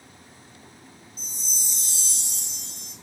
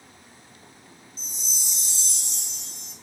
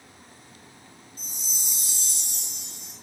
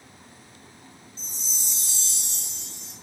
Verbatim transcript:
(no speech)